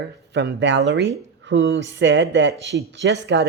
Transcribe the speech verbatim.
from Valerie, who said that she just got